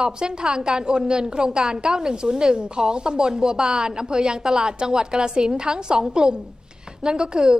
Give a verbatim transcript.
สอบเส้นทางการโอนเงินโครงการเก้าหนึ่งศูนย์หนึ่งของตำบลบัวบานอำเภอยางตลาดจังหวัดกาฬสินธุ์ทั้งสองกลุ่มนั่นก็คือ